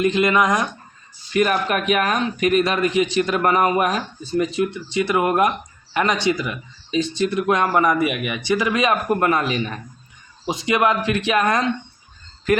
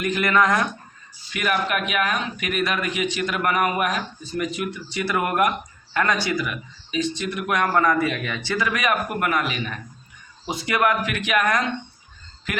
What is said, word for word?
लिख लेना है। फिर आपका क्या है, फिर इधर देखिए चित्र बना हुआ है, इसमें चित्र चित्र होगा है ना, चित्र, इस चित्र को यहाँ बना दिया गया है। चित्र भी आपको बना लेना है। उसके बाद फिर क्या है, फिर